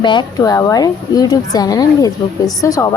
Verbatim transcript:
Back to our YouTube channel and Facebook page. তো সবাই